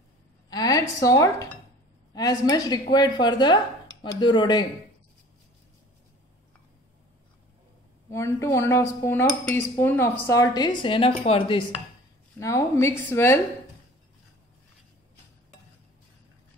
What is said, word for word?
Add salt as much required for the madhu rode. one to one and a half spoon of teaspoon of salt is enough for this. Now mix well.